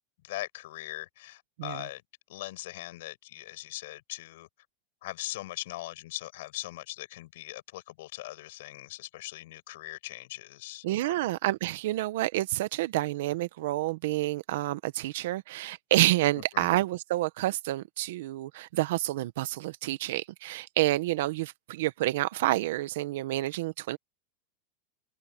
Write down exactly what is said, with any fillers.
that career, Yeah. uh, lends the hand that you as you said, to have so much knowledge and so have so much that can be applicable to other things, especially new career changes. Yeah, um, you know what? It's such a dynamic role being, um, a teacher, and Mhm. I was so accustomed to the hustle and bustle of teaching. And, you know, you've you're putting out fires and you're managing twenty